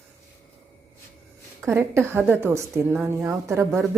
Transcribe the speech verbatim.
correct ಹದ ತೋರಿಸ್ತೀನಿ ನಾನು ಯಾವ ಥರ ಬರಬೇಕು